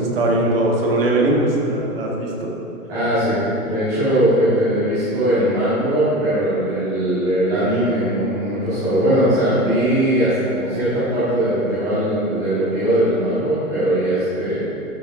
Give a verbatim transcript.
Starting con solo leveling, ¿la has visto? Ah, sí. De hecho, fíjate, he visto el manga, pero el, el, el anime no, no me pasó. Bueno, o sea, vi hasta como cierta parte de lo que va el- de lo que iba del manga, pero ya este.